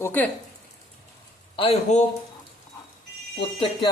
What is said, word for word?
okay, I hope প্রত্যেককে